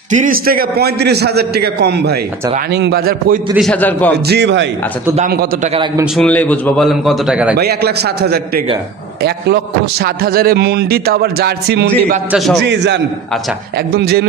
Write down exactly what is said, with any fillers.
তিরিশ টাকা পঁয়ত্রিশ হাজার টাকা কম ভাই। আচ্ছা, রানিং বাজার পঁয়ত্রিশ হাজার কম? জি ভাই। আচ্ছা, তো দাম কত টাকা রাখবেন শুনলেই বুঝবো, বলেন কত টাকা রাখবেন? ভাই এক লাখ সাত হাজার টাকা। এক লক্ষ সাত হাজারে মুন্ডি, তা আবার জার্সি মুন্ডি বাচ্চা সহ? জি জান। আচ্ছা, একদম জেনুইন